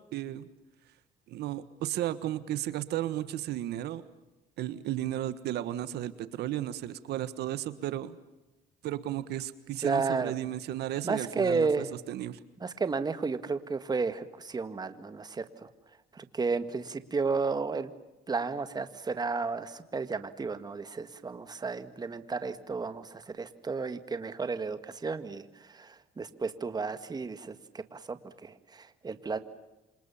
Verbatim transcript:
eh, no, o sea, como que se gastaron mucho ese dinero, el, el dinero de la bonanza del petróleo en hacer escuelas, todo eso, pero, pero como que s- quisieron Claro. sobredimensionar eso y Más al final no fue que, sostenible. más que manejo, yo creo que fue ejecución mal, ¿no? ¿No es cierto? Porque en principio el plan, o sea, suena súper llamativo, ¿no? Dices, vamos a implementar esto, vamos a hacer esto y que mejore la educación y después tú vas y dices, ¿qué pasó? Porque el plan